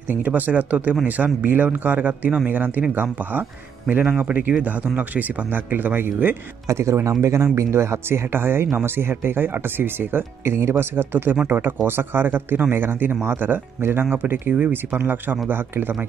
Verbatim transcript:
ඉතින් ඊට පස්සේ ගත්තොත් එම Nissan B eleven කාර් එකක් තියෙනවා. මේක නම් තියෙන්නේ ගම් පහ. මිල නම් අපිට කිව්වේ දහතුන් ලක්ෂ විසි පන්දාහක් කියලා තමයි කිව්වේ. අතිකරුවේ නම්බර් එක නම් zero seven seven six nine six එක eight two one. ඉතින් ඊට පස්සේ ගත්තොත් එම Toyota Corsa කාර් එකක් තියෙනවා. මේක නම් තියෙන්නේ මාතර. මිල නම් අපිට කිව්වේ විසි පහ ලක්ෂ අනූදාහක් කියලා තමයි